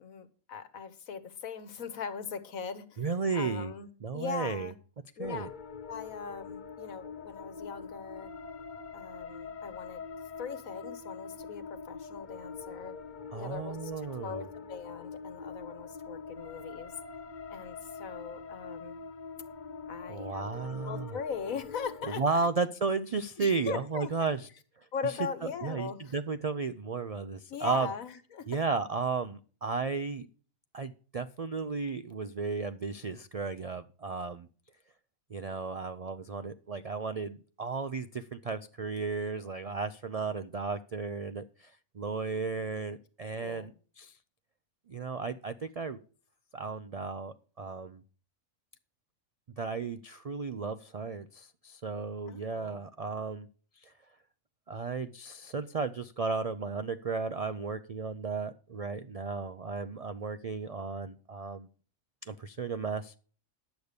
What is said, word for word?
Mm, I I've stayed the same since I was a kid. Really? Um, No yeah. way. That's Yeah. great. I, um, you know, when I was younger, um, I wanted three things. One was to be a professional dancer, the other was to tour with a Oh. band, and the other one was to work in movies. And so, um, I have done all Wow. three. Wow, that's so interesting. Oh my gosh. What You should about uh, yeah, you you? should definitely tell me more about this. Um, Yeah. yeah, um, I I definitely was very ambitious growing up. Um, you know, I've always wanted like, I wanted all these different types of careers, like astronaut and doctor and lawyer, Yeah. and, you know, I I think I found out, um that I truly love science. So, yeah, Okay. um I j since I just got out of my undergrad, I'm working on that right now. I'm I'm working on, um I'm pursuing a mas